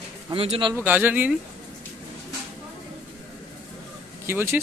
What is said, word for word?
আমি ওর জন্য অল্প গাজর নিয়ে নিই। কি বলছিস?